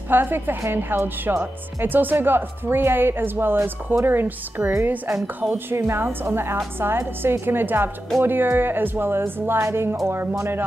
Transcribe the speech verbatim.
Perfect for handheld shots. It's also got three eight as well as quarter inch screws and cold shoe mounts on the outside, so you can adapt audio as well as lighting or monitor